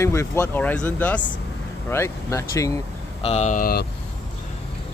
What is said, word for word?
with what Horizon does, right? Matching uh,